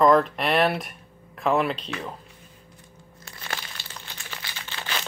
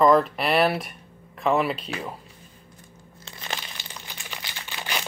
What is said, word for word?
Hart and Colin McHugh.